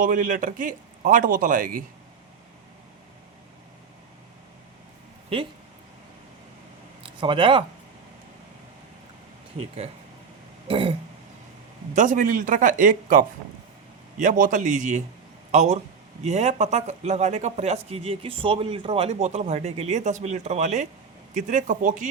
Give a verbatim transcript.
दो मिलीलीटर की आठ बोतल आएगी, ठीक, समझ आया? ठीक है। दस मिलीलीटर का एक कप यह बोतल लीजिए और यह पता लगाने का प्रयास कीजिए कि सौ मिलीलीटर वाली बोतल भरने के लिए दस मिलीलीटर वाले कितने कपों की